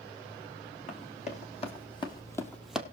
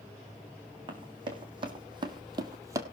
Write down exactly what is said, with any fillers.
(no speech)